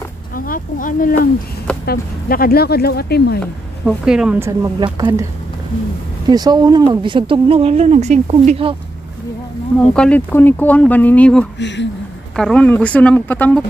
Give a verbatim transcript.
Ang akong ano lang, lakad-lakad lang ate May. Okay raman saan maglakad. Hmm. Yung sa unang magbisag tog na wala, nagsingkog diha. Diha na. Maong kalit ko ni Kuan ba niniwo. Karon gusto na magpatambok.